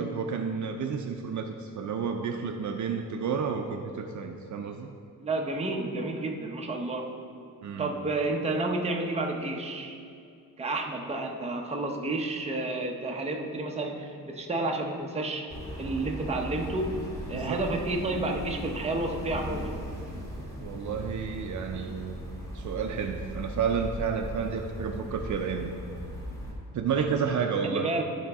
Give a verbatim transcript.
هو كان بيزنس انفورماتكس، فاللي هو بيخلط ما بين التجاره والكمبيوتر ساينس، فاهم قصدي؟ لا جميل، جميل جدا ما شاء الله. طب امم. آه، انت ناوي تعمل ايه بعد الجيش؟ كأحمد بقى، انت هتخلص جيش، آه، انت حاليا قلت لي مثلا بتشتغل عشان ما تنساش اللي انت اتعلمته. آه، بالظبط. هدفك ايه طيب بعد الجيش في الحياة الوظيفية عموما؟ والله يعني سؤال حلو، انا فعلا فعلا فعلا دي اكتر حاجه بفكر فيها الايام دي. في دماغي كذا حاجه خلي والله. بالك،